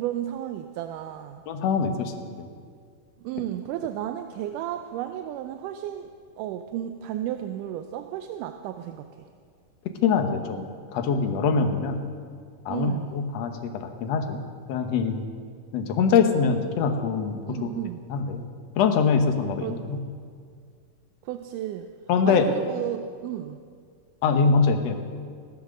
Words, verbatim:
그런 상황이 있잖아. 그런 상황도 있을 수 있고. 음, 그래서 나는 개가 고양이보다는 훨씬 어, 동, 반려동물로서 훨씬 낫다고 생각해. 특히나 이제 좀 가족이 여러 명이면 아무래도 음. 강아지가 낫긴 하지. 고양이는 이제 혼자 있으면 특히나 좋은, 더 좋은 음. 데 한데 그런 점에 있어서 나도 인정해. 그렇지. 그런데, 아니, 그리고, 음. 아, 예, 먼저 얘기해요.